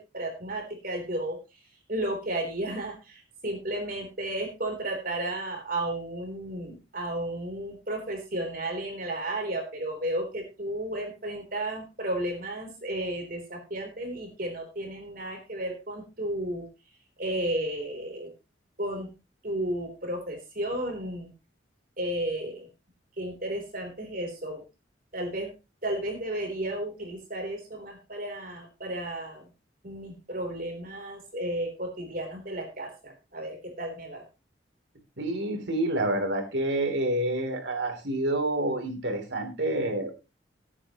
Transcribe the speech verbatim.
pragmática, yo lo que haría simplemente es contratar a, a un, a un profesional en la área, pero veo que tú enfrentas problemas eh, desafiantes y que no tienen nada que ver con tu, eh, con tu profesión. Eh, qué interesante es eso. Tal vez, tal vez debería utilizar eso más para, para mis problemas eh, cotidianos de la casa. A ver qué tal me va. Sí, sí, la verdad que eh, ha sido interesante